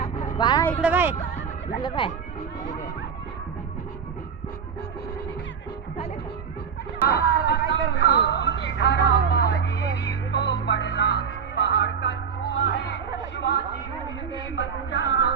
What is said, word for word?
बाळा इकडे बाय इकडे बाय